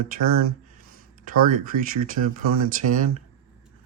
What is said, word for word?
Turn target creature to opponent's hand.